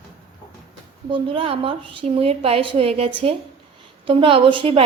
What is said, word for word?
বন্ধুরা, আমার সিমুইয়ের পায়েস হয়ে গেছে। তোমরা অবশ্যই